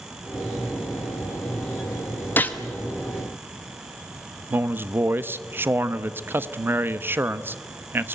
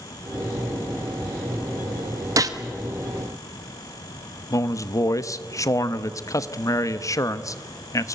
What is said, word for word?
Mona's voice, shorn of its customary assurance, answered